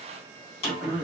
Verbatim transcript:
(no speech)